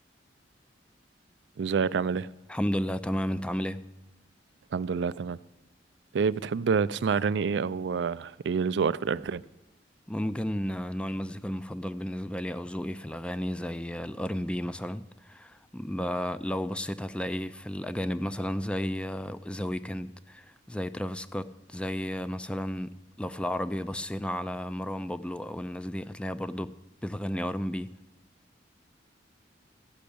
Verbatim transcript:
ازيك عامل ايه؟ الحمد لله تمام، انت عامل ايه؟ الحمد لله تمام. ايه بتحب تسمع اغاني ايه او آه، ايه ذوقك في الاغاني؟ ممكن آه، نوع المزيكا المفضل بالنسبه لي او ذوقي في الاغاني زي الار ام بي مثلا. ب... لو بصيت هتلاقي في الاجانب مثلا زي ذا ويكند، زي ترافيس سكوت، زي آه، مثلا لو في العربي بصينا على مروان بابلو او الناس دي هتلاقيها برضو بتغني ار ام بي.